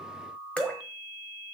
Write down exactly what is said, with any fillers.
(no speech)